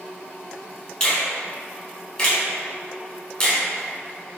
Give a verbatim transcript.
(no speech)